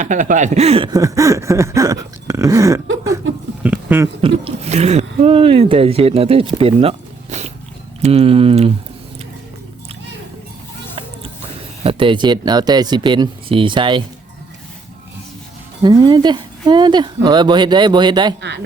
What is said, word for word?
แต่เช็ดนะแต่เป็นเนาะอืมแต่เช็ดเอาแต่สิเป็นสีใสเด้อเด้อโอ้ยบ่เฮ็ดได้บ่เฮ็ดได้